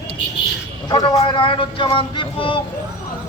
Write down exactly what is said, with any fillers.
ছোট ভাই রায়নুজ্জামান দীপু